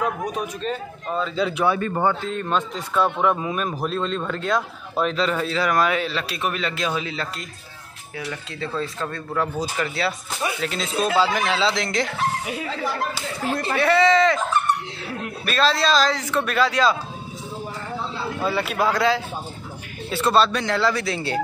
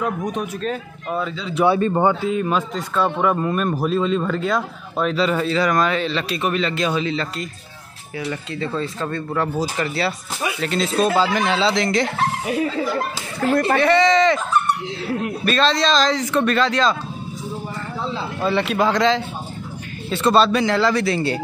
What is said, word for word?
पूरा भूत हो चुके और इधर जॉय भी बहुत ही मस्त, इसका पूरा मुंह में होली होली भर गया। और इधर इधर हमारे लक्की को भी लग गया होली। लक्की ये लक्की देखो, इसका भी पूरा भूत कर दिया, लेकिन इसको बाद में नहला देंगे। भिगा दिया है, इसको भिगा दिया और लक्की भाग रहा है, इसको बाद में नहला भी देंगे।